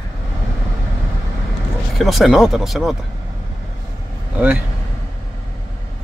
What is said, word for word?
Es que no se nota, no se nota. A ver.